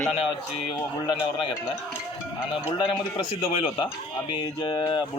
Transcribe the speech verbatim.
बुलढाण्याची बुलढाण्यावरनं घेतला आहे आणि बुलढाण्यामध्ये प्रसिद्ध बैल होता. आम्ही जे